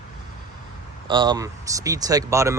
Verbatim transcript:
Um, Speedtech bottom